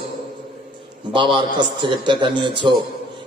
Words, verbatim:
বাবার কাছ থেকে টাকা নিয়েছো,